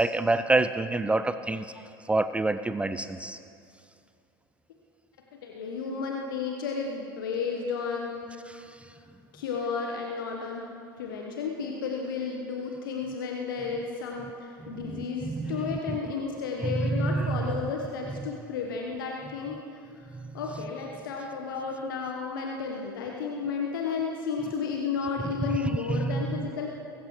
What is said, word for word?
Like America is doing a lot of things for preventive medicines. Definitely. Human nature is based on cure and not on prevention. People will do things when there is some disease to it, and instead they will not follow the steps to prevent that thing. Okay, let's talk about now mental health. I think mental health seems to be ignored even more than physical